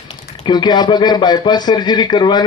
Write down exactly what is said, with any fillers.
क्योंकि आप अगर बाईपास सर्जरी करवाने